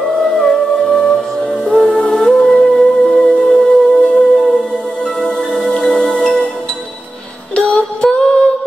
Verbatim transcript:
(no speech)